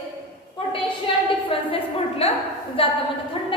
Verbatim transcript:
Potential differences म्हटलं जातं. म्हणजे थंड